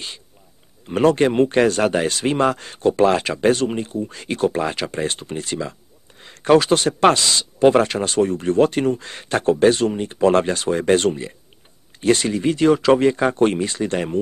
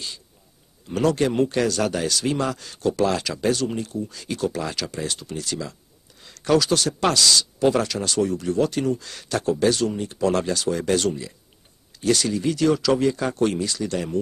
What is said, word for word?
Mnoge muke zadaje svima ko plaća bezumniku i ko plaća prestupnicima. Kao što se pas povraća na svoju bljuvotinu, tako bezumnik ponavlja svoje bezumlje. Jesi li vidio čovjeka koji misli da je